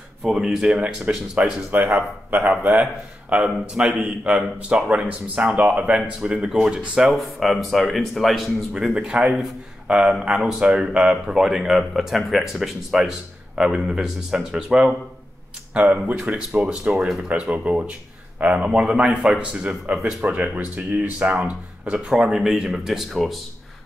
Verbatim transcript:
for the museum and exhibition spaces they have they have there. Um, to maybe um, start running some sound art events within the gorge itself, um, so installations within the cave, um, and also uh, providing a, a temporary exhibition space uh, within the Visitors Centre as well, um, which would explore the story of the Creswell Gorge. Um, and one of the main focuses of, of this project was to use sound as a primary medium of discourse.